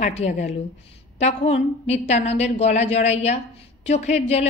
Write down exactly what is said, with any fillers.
কাটিয়া গেল। তখন নিত্যানন্দের গলা জড়াইয়া চোখের জলে